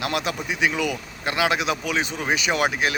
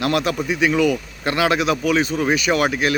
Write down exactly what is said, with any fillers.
ನಮ್ಮ ಹತ್ರ ಪ್ರತಿ ತಿಂಗಳು ಕರ್ನಾಟಕದ ಪೊಲೀಸರು ವೇಶ್ಯಾವಾಟಿಕೆಯಲ್ಲಿ